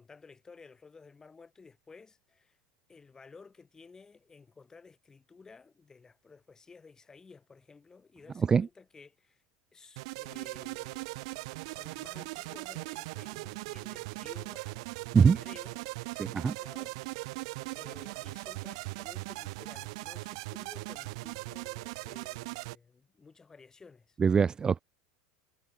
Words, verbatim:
contando la historia de los rollos del Mar Muerto y después el valor que tiene encontrar escritura de las profecías de Isaías, por ejemplo, y darse okay. cuenta que eh, uh-huh. sí, ajá. muchas variaciones. Desde hasta, okay.